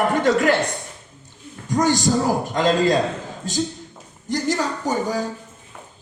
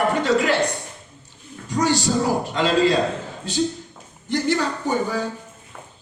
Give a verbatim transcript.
Put the grace. Praise the Lord. Hallelujah. You see, you never go away.